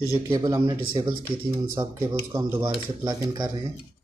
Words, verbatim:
जो केबल हमने डिसेबल्स की थी उन सब केबल्स को हम दोबारा से प्लग इन कर रहे हैं।